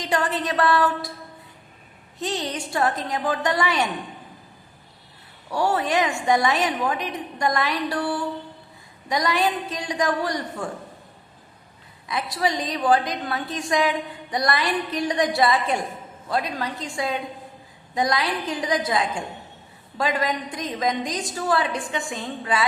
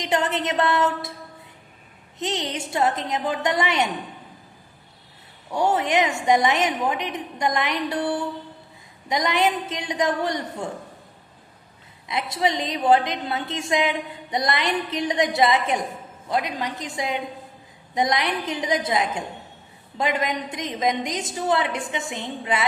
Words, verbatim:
talking about? He is talking about the lion. Oh yes, the lion. What did the lion do? The lion killed the wolf. Actually, what did monkey said? The lion killed the jackal. What did monkey said? The lion killed the jackal. But when three, when these two are discussing,